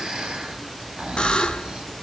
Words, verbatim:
(no speech)